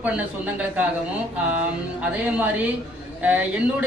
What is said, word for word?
பண்ண சொந்தங்களுக்காகவும் அதே மாதிரி என்னுடைய